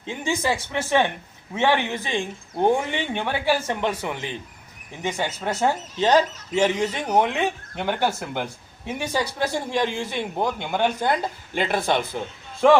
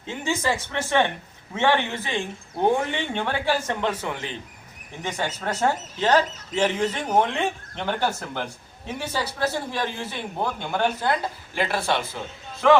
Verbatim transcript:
In this expression, we are using only numerical symbols only. In this expression, here we are using only numerical symbols. In this expression, we are using both numerals and letters also. So,